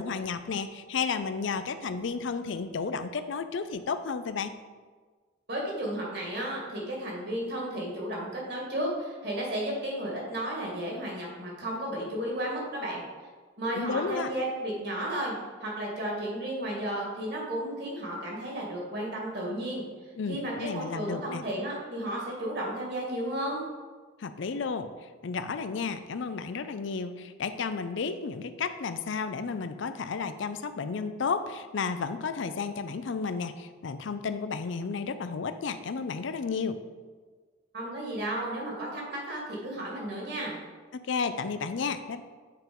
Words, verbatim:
hòa nhập nè, hay là mình nhờ các thành viên thân thiện chủ động kết nối trước thì tốt hơn vậy bạn? Với cái trường hợp này á, thì cái thành viên thân thiện chủ động kết nối trước thì nó sẽ giúp cái người ít nói là dễ hòa nhập mà không có bị chú ý quá mức đó bạn. Mời Cũng họ đúng đó. tham gia cái việc nhỏ thôi, hoặc là trò chuyện riêng ngoài giờ thì nó cũng khiến họ cảm thấy là được quan tâm tự nhiên. Ừm, Khi mà cái cái này mình môi làm trường nó được nè. thân thiện á, thì họ sẽ chủ động tham gia nhiều hơn. Hợp lý luôn. Mình rõ rồi nha. Cảm ơn bạn rất là nhiều đã cho mình biết những cái cách làm sao để mà mình có thể là chăm sóc bệnh nhân tốt mà vẫn có thời gian cho bản thân mình nè. Và thông tin của bạn ngày hôm nay rất là hữu ích nha. Cảm ơn bạn rất là nhiều. Không có gì đâu, nếu mà có thắc mắc á, thì cứ hỏi mình nữa nha. Ok, tạm biệt bạn nha. Bye